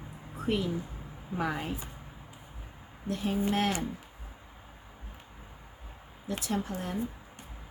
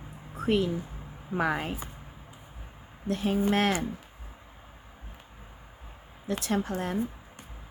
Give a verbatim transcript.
queen ไม้ the hangman the temperance